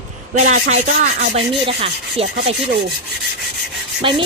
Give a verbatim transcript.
เวลาใช้ก็เอาใบมีดอะค่ะเสียบเข้าไปที่รูใบมีด